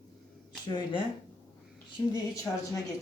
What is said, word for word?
Şöyle. Şimdi iç harcına geç.